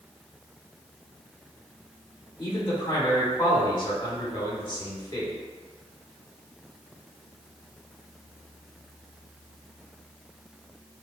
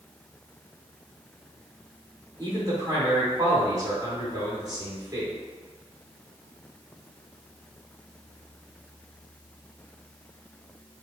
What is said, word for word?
Even the primary qualities are undergoing the same fate.